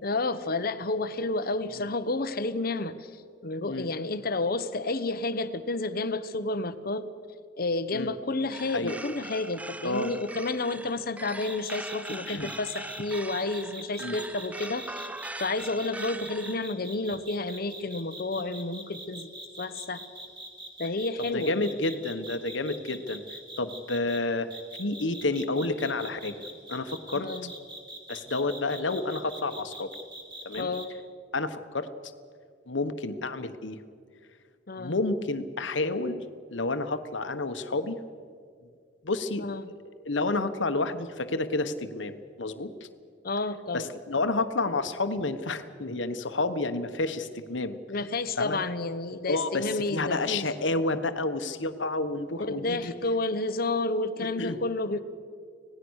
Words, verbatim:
اه فلا هو حلو قوي بصراحه، وجوه خليج نعمه من جوه. امم. يعني انت لو عوزت اي حاجه انت بتنزل جنبك سوبر ماركت، آه، امم. جنبك كل حاجه حقيقي. كل حاجه، انت فاهمني. اه. وكمان لو انت مثلا تعبان مش عايز تروح في مكان تتفسح فيه وعايز مش عايز امم. تركب وكده، فعايزه اقول لك برضه خليج نعمه جميله وفيها اماكن ومطاعم وممكن تنزل تتفسح، فهي طب ده حلوه. جامد جدا، ده ده جامد جدا. طب آه، في ايه تاني اقول لك انا على حاجه؟ انا اه. فكرت، بس دوت بقى لو انا هطلع مع اصحابي، تمام. اه. انا فكرت ممكن اعمل ايه. اه. ممكن احاول لو انا هطلع انا واصحابي. بصي، اه. لو انا هطلع لوحدي فكده كده استجمام مظبوط. اه بس طبعا. لو انا هطلع مع اصحابي ما ينفع يعني صحابي يعني ما فيهاش استجمام. ما فيهاش طبعا، فاهمه. يعني ده اه بس استجمام ايه فيها ده بقى فيه؟ شقاوة بقى وصياعة ونروح ونيجي. الضحك والهزار والكلام ده كله